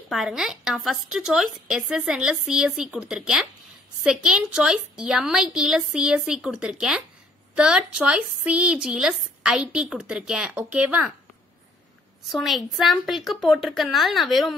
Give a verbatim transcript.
பாருங்க நான் first choice S S N ல C S E கொடுத்திருக்கேன். Second choice M I T ல C S E கொடுத்திருக்கேன். Third choice C E G ல I T கொடுத்திருக்கேன். ஓகேவா? சோ நான் எக்ஸாம்பிளுக்கு போட்டிருக்கனால நான் வெறும்